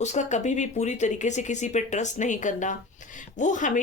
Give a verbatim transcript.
उसका कभी भी पूरी तरीके से किसी पे ट्रस्ट नहीं करना, वो हमें